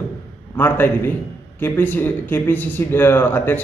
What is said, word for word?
ಮಾಡ್ತಾ ಇದ್ದೀವಿ. K P C K P C C ಅಧ್ಯಕ್ಷ